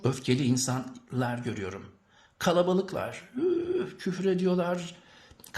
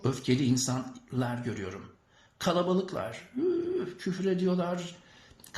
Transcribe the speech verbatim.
öfkeli insanlar görüyorum. Kalabalıklar, üf, küfür ediyorlar,